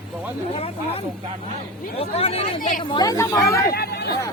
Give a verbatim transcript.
บอกว่าจะให้ป้าส่งการให้โอ้ก็นี่นี่เด็กหมอ